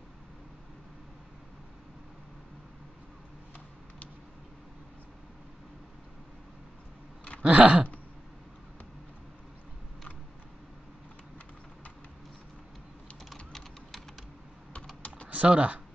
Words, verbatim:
Soda.